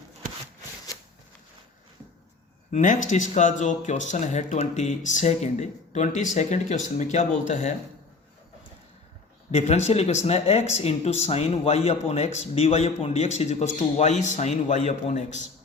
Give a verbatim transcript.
Next इसका जो question है twenty second twenty second question में क्या बोलता है, डिफरेंशियल इक्वेशन है x into sine Y upon x D Y upon D x is equal to Y sign Y upon x.